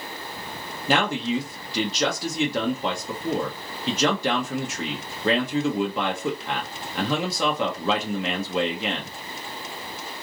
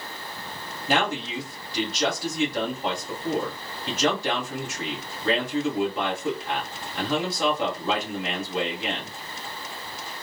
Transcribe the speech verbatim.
Now the youth did just as he had done twice before. He jumped down from the tree, ran through the wood by a footpath, and hung himself up right in the man's way again.